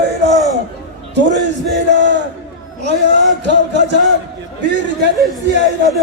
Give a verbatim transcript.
turizmiyle ayağa kalkacak bir Denizli'ye inadı.